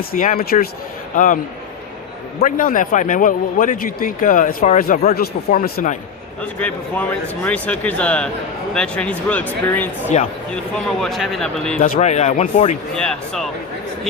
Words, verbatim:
the amateurs. Um, break down that fight, man. What what did you think uh, as far as uh, Virgil's performance tonight? That was a great performance. Maurice Hooker's a veteran. He's real experienced. Yeah. He's a former world champion, I believe. That's right. Uh, one forty. Yeah. So he